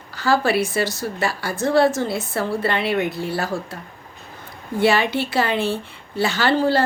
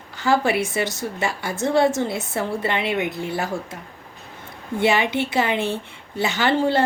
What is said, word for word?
हा परिसर सुद्धा आजूबाजूने समुद्राने वेढलेला होता. या ठिकाणी लहान मुलां